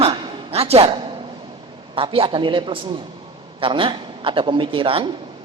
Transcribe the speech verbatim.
ngajar, tapi ada nilai plusnya karena ada pemikiran,